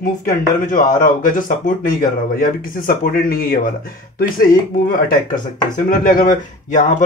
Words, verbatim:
Move के under में जो आ रहा होगा, जो सपोर्ट नहीं कर रहा होगा या अभी किसी सपोर्टेड नहीं है ये वाला, तो इसे एक मूव में अटैक कर सकते हैं। सिमिलरली अगर मैं यहाँ पर